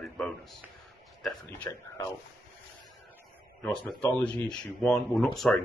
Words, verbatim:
bonus. So definitely check that out. Norse Mythology issue one. Well, not sorry.